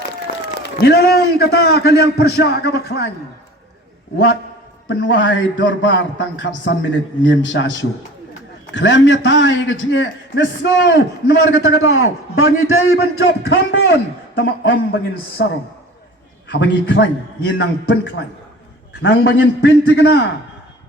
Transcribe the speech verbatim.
Nilalong kata kaliang persya kabaklan. Wat penwai dorbar tangkat san minit ngem syasyu. Klem ya tai ke jinge ngesno nomor kata katau bangi day benjob kambon tama om bangin sarong. Habangi klain nyenang pen klain. Kenang bangin pinti kena